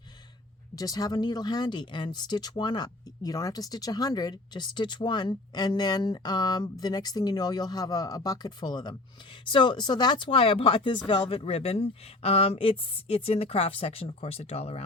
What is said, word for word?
just have a needle handy and stitch one up. You don't have to stitch a hundred, just stitch one, and then um, the next thing you know, you'll have a, a bucket full of them. So so that's why I bought this velvet ribbon. Um, it's it's in the craft section, of course, at Dollarama.